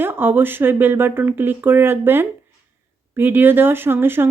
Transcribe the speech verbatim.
অবশ্যই bell button click করে রাখবেন। ভিডিও দেওয়ার সঙ্গে সঙ্গে